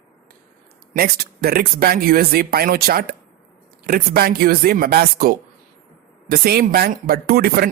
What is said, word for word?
Next, the Riksbank U S A Pino chart. Riksbank U S A Mabasco. The same bank but two different